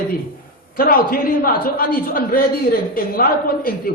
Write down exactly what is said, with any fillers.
thì cái đầu thiên đi mà cho anh đi cho anh ready rồi em lái con em